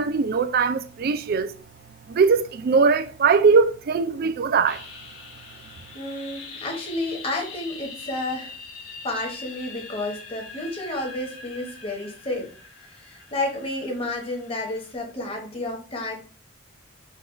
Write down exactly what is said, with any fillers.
we know time is precious, we just ignore it. Why do you think we do that? Mm, actually, I think it's uh, partially because the future always feels very safe. Like we imagine there is uh, plenty of time